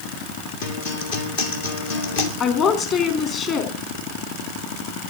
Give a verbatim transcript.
I won't stay in this ship.